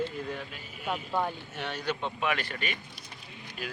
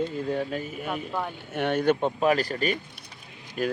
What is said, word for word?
இது இது பப்பாளி செடி.